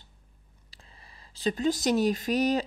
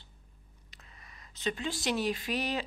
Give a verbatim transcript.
Ce plus signifie